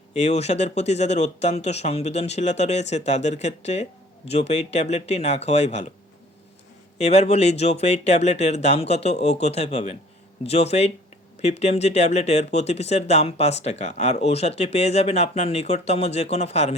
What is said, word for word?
এই ঔষধের প্রতি যাদের অত্যন্ত সংবেদনশীলতা রয়েছে তাদের ক্ষেত্রে জোপেইড ট্যাবলেটটি না খাওয়াই ভালো। এবার বলি জোপেইড ট্যাবলেটের দাম কত ও কোথায় পাবেন। জোপেইড ফিফটি এমজি ট্যাবলেটের প্রতি পিসের দাম পাঁচ টাকা, আর ঔষধটি পেয়ে যাবেন আপনার নিকটতম যে কোনো ফার্মেসি